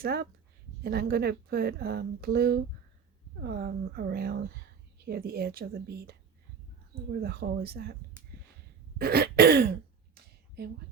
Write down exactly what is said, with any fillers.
up, and I'm going to put um, glue um, around here, the edge of the bead, where the hole is at. And what